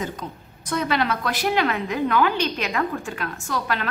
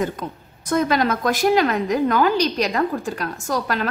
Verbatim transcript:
இருக்கும். ஸோ இப்போ நம்ம கொஷனில் வந்து நான் லீப் இயர் தான் கொடுத்துருக்காங்க. ஸோ இப்போ நம்ம